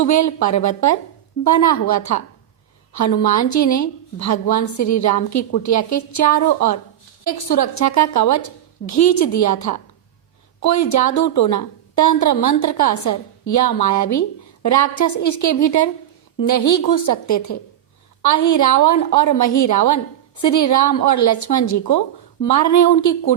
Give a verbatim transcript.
सुबेल पर्वत पर बना हुआ था। हनुमान जी ने भगवान श्री राम की कुटिया के चारों ओर एक सुरक्षा का कवच खींच दिया था। कोई जादू टोना, तंत्र मंत्र का असर या मायावी राक्षस इसके भीतर नहीं घुस सकते थे। अहि रावण और मही रावण श्री राम और लक्ष्मण जी को मारने उनकी